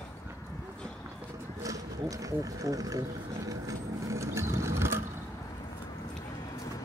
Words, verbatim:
Oh, oh, oh, oh.